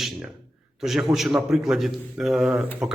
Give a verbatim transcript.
Тож я хочу на прикладі е, показати.